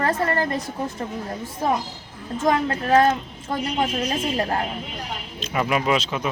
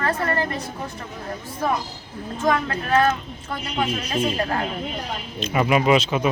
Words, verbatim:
ওরা ছেলেরা বেশি কষ্ট করে বুঝছো, জোয়ান বেটারা কয়দিন কথা বলে চলে যাবে। আপনার বয়স কত?